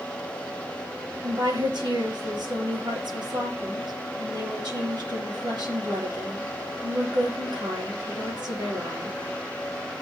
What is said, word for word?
And by her tears their stony hearts were softened, and they were changed into flesh and blood again, and were good and kind for the rest of their lives.